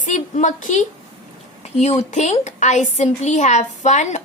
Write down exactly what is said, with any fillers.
सी मक्खी, you think I simply have fun